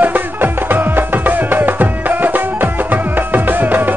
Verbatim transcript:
(no speech)